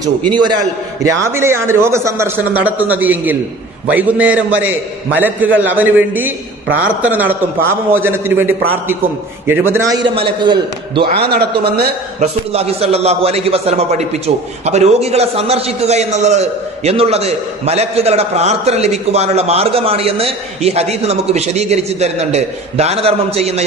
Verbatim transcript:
ഇനി ഒരാൾ രാവിലെയാണ് രോഗസന്ദർശനം നടത്തുന്നത് എങ്കിൽ വൈകുന്നേരം വരെ മലക്കുകൾ അവന് വേണ്ടി പ്രാർത്ഥന നടത്തും, പാപമോചനത്തിന് വേണ്ടി പ്രാർത്ഥിക്കും. എഴുപതിനായിരം മലക്കുകൾ ദുആ നടത്തുമെന്ന് റസൂലുള്ളാഹി സ്വല്ലല്ലാഹു അലൈഹി വസല്ലമ പഠിപ്പിച്ചു. അപ്പൊ രോഗികളെ സന്ദർശിക്കുക എന്നുള്ളത് എന്നുള്ളത് മലക്കുകളുടെ പ്രാർത്ഥന ലഭിക്കുവാനുള്ള മാർഗമാണ് എന്ന് ഈ ഹദീസ് നമുക്ക് വിശദീകരിച്ചു തരുന്നുണ്ട്. ദാനധർമ്മം ചെയ്യുന്ന